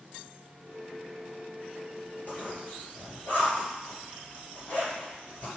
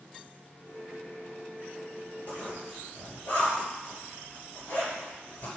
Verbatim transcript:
(no speech)